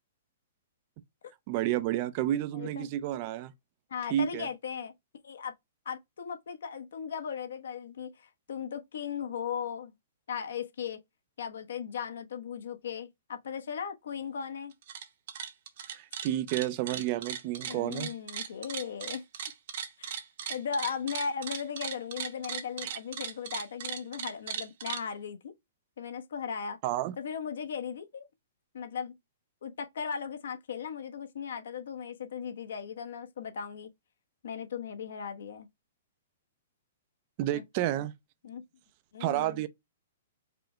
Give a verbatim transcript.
बढ़िया बढ़िया, कभी तो तुमने किसी को हराया। हाँ, ठीक तभी है। कहते हैं कि अब अब तुम अपने क- तुम क्या बोल रहे थे कल की, तुम तो किंग हो ता- इसके, क्या बोलते हैं, जानो तो बूझो के। अब पता चला क्वीन कौन है। ठीक है, समझ गया मैं क्वीन कौन है। हम्म ये तो अब मैं अब मैं पता क्या करूंगी, मतलब मैंने कल अपनी फ्रेंड को बताया था कि मैंने तुम्हें हर, मतलब मैं हार गई थी, तो मैंने उसको हराया। हाँ। तो फिर वो मुझे कह रही थी कि मतलब उ- टक्कर वालों के साथ खेलना, मुझे तो कुछ नहीं आता, तो तू मेरे से तो जीती जाएगी। तो मैं उसको बताऊंगी मैंने तुम्हें भी हरा दिया है। देखते हैं। हम्म, हरा हम्म, दिया।